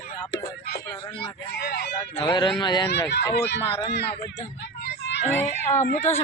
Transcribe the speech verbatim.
હવે રનમાં ધ્યાન રાખજો. આઉટમાં રનમાં બધા હું તો